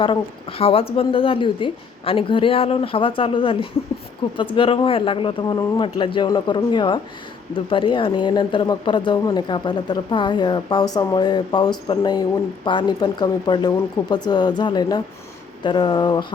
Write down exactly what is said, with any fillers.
कारण हवाच बंद झाली होती आणि घरी आलो ना हवा चालू झाली खूपच गरम व्हायला लागलं होतं म्हणून म्हटलं जेवण करून घ्यावा दुपारी आणि नंतर मग परत जाऊ म्हणे कापायला. तर पहा पावसामुळे पाऊस पण नाही, ऊन पाणी पण कमी पडलं, ऊन खूपच झालं आहे ना. तर